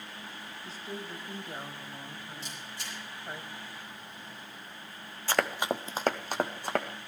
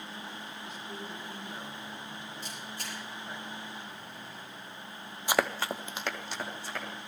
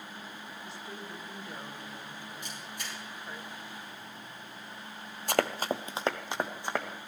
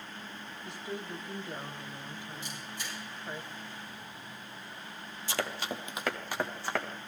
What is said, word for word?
stayed the heat out a long time. Right.